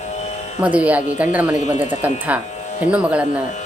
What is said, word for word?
ಮದುವೆಯಾಗಿ ಗಂಡನ ಮನೆಗೆ ಬಂದಿರತಕ್ಕಂಥ ಹೆಣ್ಣು ಮಗಳನ್ನು